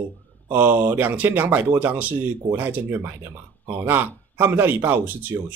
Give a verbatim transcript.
呃两千两百多张是国泰证券买的嘛，哦，那他们在礼拜五是只有